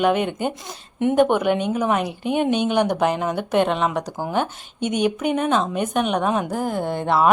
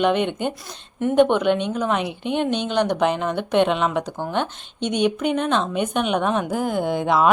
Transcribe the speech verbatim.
ஃபுல்லாகவே இருக்குது. இந்த பொருளை நீங்களும் வாங்கிக்கிட்டீங்க, நீங்களும் அந்த பயனை வந்து பெறலாம் பார்த்துக்கோங்க. இது எப்படின்னா நான் அமேசானில் தான் வந்து இதை